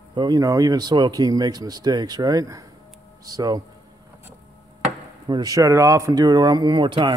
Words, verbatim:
But, you know, even Soil King makes mistakes, right? So we're going to shut it off and do it one more time.